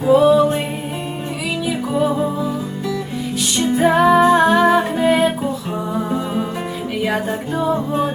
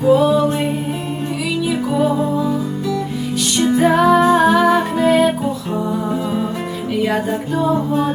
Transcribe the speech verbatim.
Коли нікого ще так не кохав, я так довго